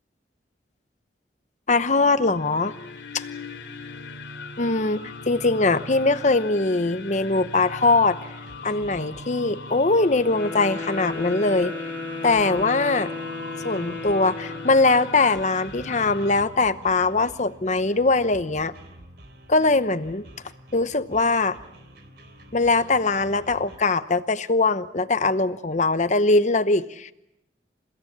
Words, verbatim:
ปลาทอดเหรออืมจริงๆอ่ะพี่ไม่เคยมีเมนูปลาทอดอันไหนที่โอ้ยในดวงใจขนาดนั้นเลยแต่ว่าส่วนตัวมันแล้วแต่ร้านที่ทำแล้วแต่ปลาว่าสดไหมด้วยอะไรอย่างเงี้ยก็เลยเหมือนรู้สึกว่ามันแล้วแต่ร้านแล้วแต่โอกาสแล้วแต่ช่วงแล้วแต่อารมณ์ของเราแล้วแต่ลิ้นเราอีก